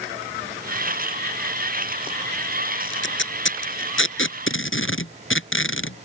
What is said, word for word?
(no speech)